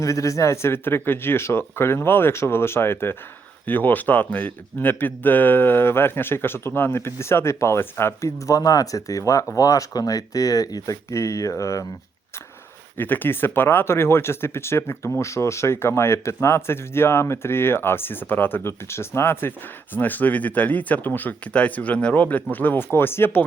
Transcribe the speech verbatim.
Відрізняється від три ка джі, що колінвал, якщо ви лишаєте його штатний, не під е, верхня шийка шатуна не під десятий палець, а під дванадцятий. Важко знайти і такий, е, і такий сепаратор, ігольчастий підшипник, тому що шийка має п'ятнадцять в діаметрі, а всі сепаратори йдуть під шістнадцять. Знайшли від італійця, тому що китайці вже не роблять. Можливо, в когось є повністю